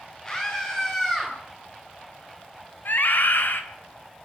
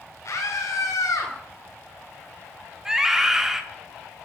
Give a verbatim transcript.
(no speech)